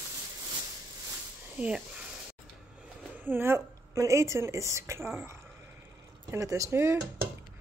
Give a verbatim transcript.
Ja. Nou, mijn eten is klaar. En het is nu